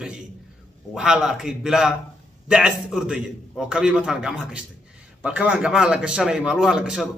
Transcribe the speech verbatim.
وحال أركي بلا دعس أردية وكبي مثلا جمعها كشتي بل كمان جمعها لقشنا يمالوها لقشة